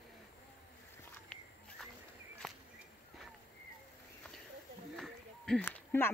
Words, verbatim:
Nặng